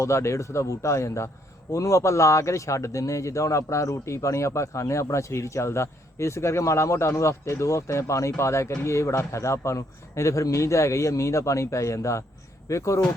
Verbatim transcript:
ਦਾ डेढ़ सौ का बूटा आ जाता, ਉਹਨੂੰ ਆਪਾਂ ਲਾ ਕੇ ਛੱਡ ਦਿੰਨੇ। ਜਿੱਦਾਂ ਹੁਣ ਆਪਣਾ ਰੋਟੀ ਪਾਣੀ ਆਪਾਂ ਖਾਂਦੇ ਆਪਣਾ ਸਰੀਰ ਚੱਲਦਾ, ਇਸ ਕਰਕੇ ਮਾੜਾ ਮੋਟਾ ਨੂੰ ਹਫ਼ਤੇ ਦੋ ਹਫ਼ਤੇ ਪਾਣੀ ਪਾ ਦਿਆ ਕਰੀਏ, ਇਹ ਬੜਾ ਫਾਇਦਾ ਆਪਾਂ ਨੂੰ। ਨਹੀਂ ਤਾਂ ਫਿਰ ਮੀਂਹ ਦਾ ਹੈਗਾ ਹੀ ਆ, ਮੀਂਹ ਦਾ ਪਾਣੀ ਪੈ ਜਾਂਦਾ। ਵੇਖੋ